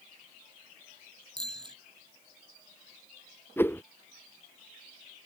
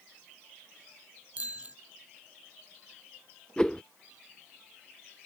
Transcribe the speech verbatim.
(no speech)